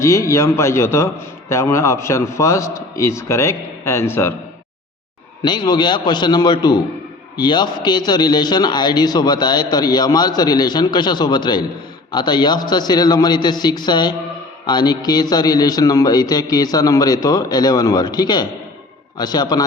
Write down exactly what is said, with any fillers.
G M पाहिजे होतं, त्यामुळे option first is correct answer. Next बघूया question number two. F केचं relation I D सोबत आहे, तर एम आरचं रिलेशन कशासोबत राहील. आता एफचा सिरियल नंबर इथे सिक्स आहे आणि केचा रिलेशन नंबर इथे केचा नंबर येतो इलेवनवर. ठीक आहे, असे आपण